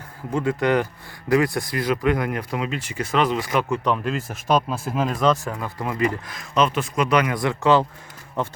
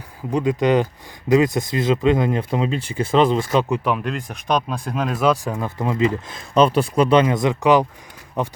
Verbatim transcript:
будете дивитися свіжопригнані автомобільчики, одразу вискакують там. Дивіться, штатна сигналізація на автомобілі, автоскладання зеркал, авто